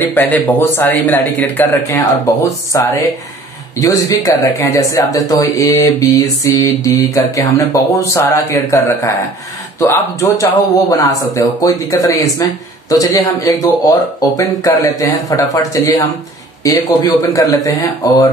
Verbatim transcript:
पहले बहुत सारे ईमेल आईडी क्रिएट कर रखे हैं और बहुत सारे यूज भी कर रखे हैं। जैसे आप देखते हो ए बी सी डी करके हमने बहुत सारा क्रिएट कर रखा है, तो आप जो चाहो वो बना सकते हो, कोई दिक्कत नहीं इसमें। तो चलिए हम एक दो और ओपन कर लेते हैं फटाफट। चलिए हम ए को भी ओपन कर लेते हैं और